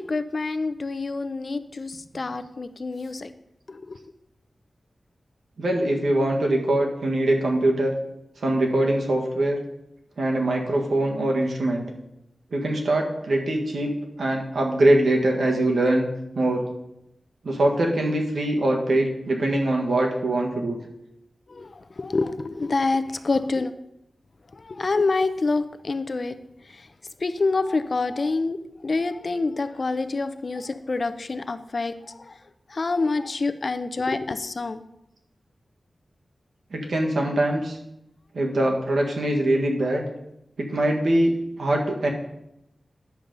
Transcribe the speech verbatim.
Equipment do you need to start making music? Well, if you want to record, you need a computer, some recording software, and a microphone or instrument. You can start pretty cheap and upgrade later as you learn more. The software can be free or paid depending on what you want to do. That's good to know. I might look into it. Speaking of recording, do you think the quality of music production affects how much you enjoy a song? It can sometimes, if the production is really bad, it might be hard to